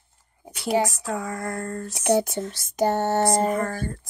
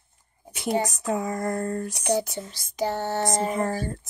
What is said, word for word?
Pink got, stars. Got some stars. Some hearts.